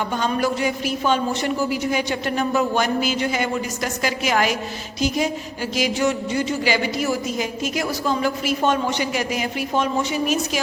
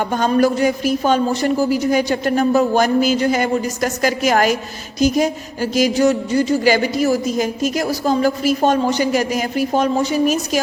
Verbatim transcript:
अब हम लोग जो है फ्री फॉल मोशन को भी जो है चैप्टर नंबर वन में जो है वो डिस्कस करके आए, ठीक है, कि जो ड्यू टू ग्रेविटी होती है, ठीक है, उसको हम लोग फ्री फॉल मोशन कहते हैं। फ्री फॉल मोशन मीन्स क्या